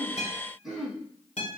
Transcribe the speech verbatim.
(no speech)